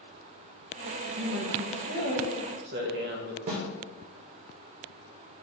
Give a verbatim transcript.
Set again.